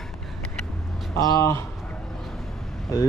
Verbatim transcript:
uh,